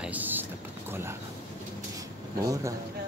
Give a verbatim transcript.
Guys, dapat cola. Murah.